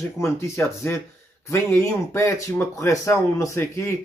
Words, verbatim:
com uma notícia a dizer que vem aí um patch, uma correção, não sei o quê.